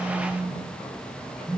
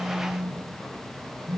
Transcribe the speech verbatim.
(no speech)